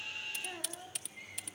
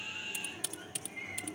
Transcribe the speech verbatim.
(no speech)